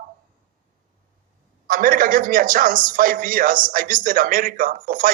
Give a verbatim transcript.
America gave me a chance, five years. I visited America for five